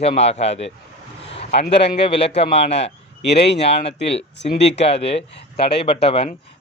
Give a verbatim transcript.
அதிகமாகாது. அந்தரங்க விளக்கமான இறை ஞானத்தில் சிந்திக்காது தடைபட்டவன்